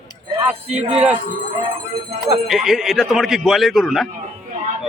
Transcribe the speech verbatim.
আশি বিরাশি। এটা তোমার কি গোয়ালের গরু না?